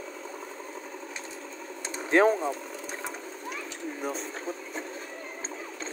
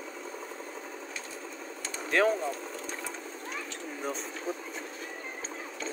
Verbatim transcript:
Deu um neuf foot